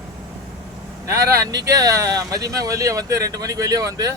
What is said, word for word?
நேராக அன்றைக்கே மதியமே வெளியே வந்து ரெண்டு மணிக்கு வெளியே வந்து